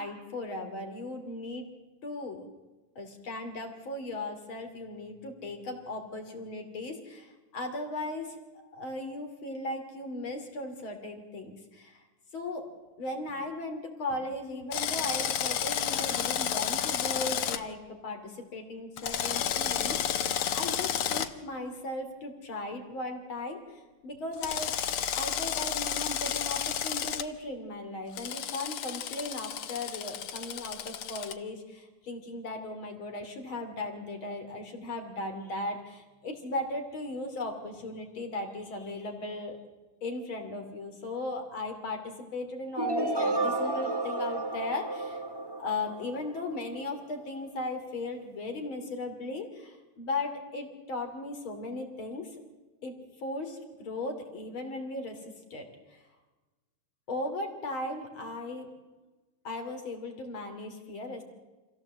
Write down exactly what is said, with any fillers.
fight forever. You need to uh, stand up for yourself. You need to take up opportunities. Otherwise, uh, you feel like you missed on certain things. So when I went to college, even though I certainly didn't want to do it, like participating in certain events, I just pushed myself to try it one time because I I thought I might not get an opportunity later in my life, and you can't complain after uh, coming out of college thinking that, oh my god, I should have done that, I, I should have done that. It's better to use opportunity that is available in front of you. So I participated in almost every single thing out there. Uh, even though many of the things I failed very miserably, but it taught me so many things. It forced growth even when we resisted. Over time, I I was able to manage fear,